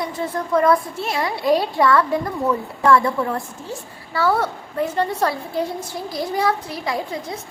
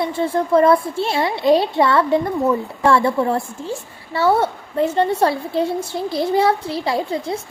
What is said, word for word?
centrifugal porosity and A trapped in the mold. The other porosities. Now, based on the solidification string case, we have three types, which is